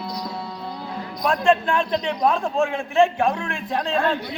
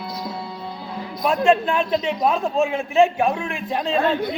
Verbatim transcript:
பத்தெட்டு நாள் தன்னுடைய பாரத போர்க்களத்திலே கௌரவனுடைய சேனையெல்லாம்